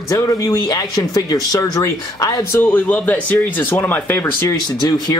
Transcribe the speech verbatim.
W W E Action Figure Surgery. I absolutely love that series. It's one of my favorite series to do here